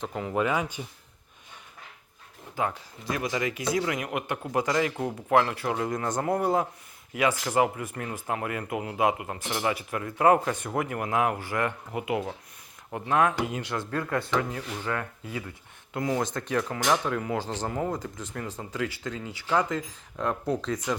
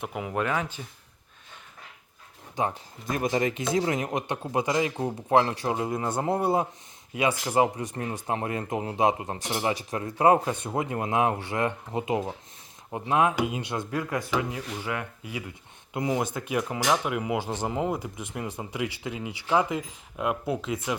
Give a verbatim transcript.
В такому варіанті. Так, дві батарейки зібрані. От таку батарейку буквально вчора людина замовила. Я сказав плюс-мінус там орієнтовну дату, там середа, четвер відправка. Сьогодні вона вже готова. Одна і інша збірка сьогодні вже їдуть. Тому ось такі акумулятори можна замовити, плюс-мінус там три-чотири дні чекати, поки це